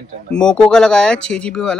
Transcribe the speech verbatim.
मोको का लगाया है छह जीबी वाला।